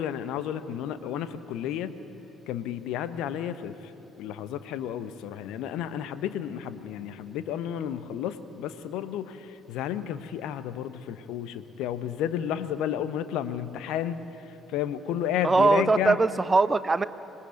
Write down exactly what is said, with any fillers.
يعني انا عاوز اقول لك ان انا وانا في الكليه كان بي بيعدي عليا في في لحظات حلوه قوي الصراحه. يعني انا انا انا حبيت ان حب يعني حبيت ان انا لما خلصت، بس برضو زعلان كان في قاعده برضو في الحوش وبتاع، وبالذات اللحظه بقى اللي اول ما نطلع من الامتحان فاهم، وكله قاعد اه تقعد بيراجع. تقابل صحابك عمال